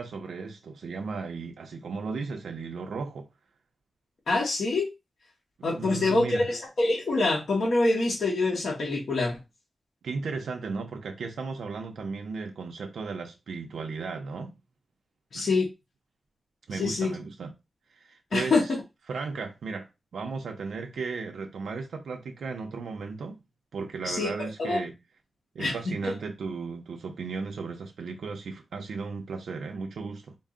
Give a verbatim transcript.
sobre esto. Se llama, y así como lo dices, El Hilo Rojo. ¿Ah, sí? Ah, pues debo que ver Mira, esa película. ¿Cómo no he visto yo esa película? qué interesante, ¿no? Porque aquí estamos hablando también del concepto de la espiritualidad, ¿no? Sí, Me sí, gusta, me sí. gusta. Pues, Franca, mira, vamos a tener que retomar esta plática en otro momento, porque la Sí, verdad por es favor. que es fascinante tu- tus opiniones sobre estas películas y f- ha sido un placer, ¿eh? Mucho gusto.